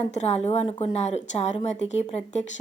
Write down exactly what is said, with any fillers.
అంతురాలు అనుకున్నారు. చారుమతికి ప్రత్యక్ష